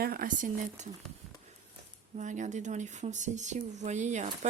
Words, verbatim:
assez net. On va regarder dans les foncés ici, vous voyez, il n'y a pas